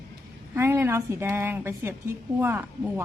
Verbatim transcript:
ให้เลนเอาสีแดงไปเสียบที่ขั้วบว